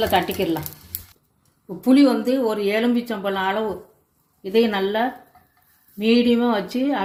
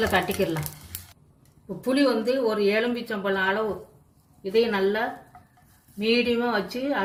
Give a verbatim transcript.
தட்டிக்கிடலாம். புளி வந்து ஒரு எலும்பிச்சம்பழம் அளவு, இதையும் நல்லா மீடியமாக வச்சு